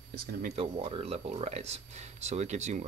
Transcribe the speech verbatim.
is going to make the water level rise. So it gives you